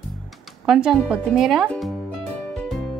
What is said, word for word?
కొంచెం కొత్తిమీర,